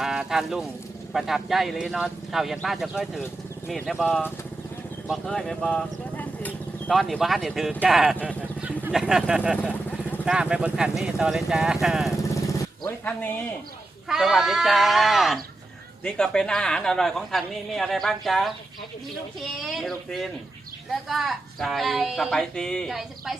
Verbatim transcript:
ท่านลุงประทับใจเลยเนาะเท่าเห็นป้าจะเคยถือมีดในบอบอเคยไปบอตอนนี้บ้านเนี่ยถือจ้าจ้าไปบนขันนี่ต่อเลยจ้าโอ้ยท่านนี้สวัสดีจ้านี่ก็เป็นอาหารอร่อยของท่านนี่มีอะไรบ้างจ้ามีลูกชิ้นมีลูกชิ้นแล้วก็ไก่สไปซี่ไก่สไป